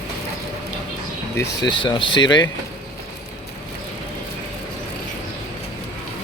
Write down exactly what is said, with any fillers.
This is uh, sire.